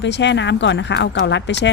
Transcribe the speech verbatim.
ไปแช่น้ำก่อนนะคะเอาเกาลัดไปแช่